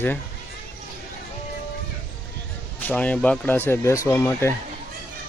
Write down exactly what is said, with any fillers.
છે તો અહીંયા બાકડા છે બેસવા માટે